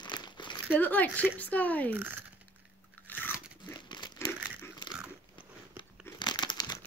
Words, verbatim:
They look like chips, guys.